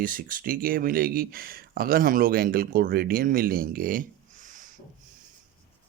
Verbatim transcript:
Sixty के मिलेगी। अगर हम लोग एंगल को रेडियन में लेंगे